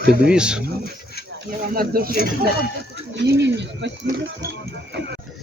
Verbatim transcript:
Підвіз. Я вам от души. Спасибо.